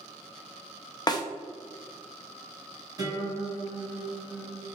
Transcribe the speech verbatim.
(no speech)